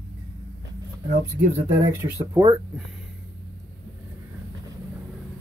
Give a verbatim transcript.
It helps, gives it that extra support.